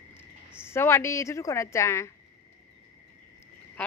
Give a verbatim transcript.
สวัสดีทุกๆคนนะจ๊ะ